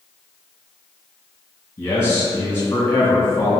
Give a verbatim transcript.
Yes, he is forever following